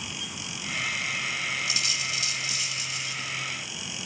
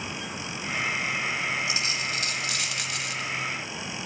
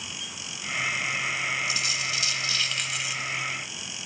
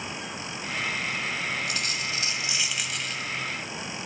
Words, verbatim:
(no speech)